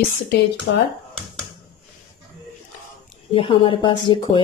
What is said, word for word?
इस स्टेज पर यह हमारे पास ये खोया